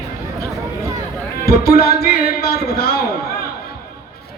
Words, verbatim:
पुतुलाल जी एक बात बताओ,